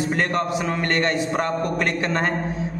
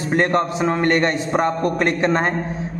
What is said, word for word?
Display का option में मिलेगा, इस पर आपको क्लिक करना है।